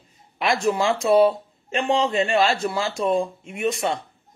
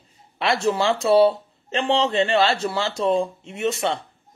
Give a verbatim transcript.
ajumato emo ogene ajumato ibiosa